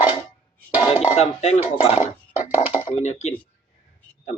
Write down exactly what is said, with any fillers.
เดี๋ยวกินตำแตงแล้วพอบาดนะคุยแนวกิน